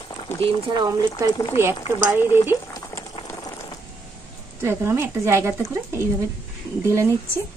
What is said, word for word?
ডিম ছাড়া অমলেট কারি কিন্তু একেবারেই রেডি। তো এখন আমি একটা জায়গাতে করে এইভাবে ঢেলে নিচ্ছি।